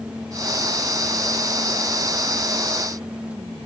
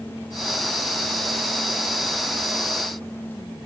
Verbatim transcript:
(no speech)